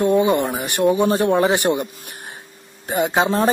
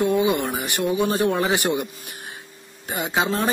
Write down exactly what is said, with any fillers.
ശോകമാണ്. ശോകം എന്ന് വെച്ചാൽ വളരെ ശോകം. കർണാടക